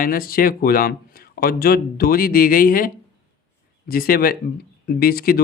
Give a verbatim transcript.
minus छः coulomb, और जो दूरी दी गई है जिसे बीच की